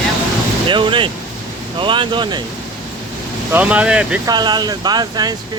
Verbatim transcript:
એવું નહીં તો વાંધો નહીં. તો અમારે ભીખાલાલ બાર સાયન્સ